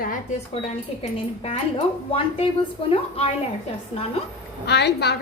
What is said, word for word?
తయారు చేసుకోవడానికి ఇక్కడ నేను ప్యాన్లో one table spoon oil add చేస్తున్నాను. ఆయిల్ బాగా